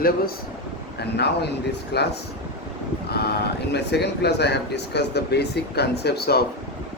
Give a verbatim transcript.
syllabus, and now in this class, uh, in my second class I have discussed the basic concepts of